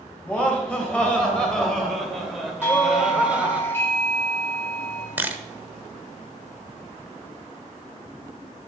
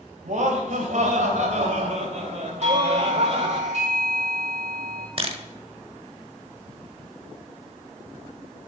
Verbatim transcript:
(no speech)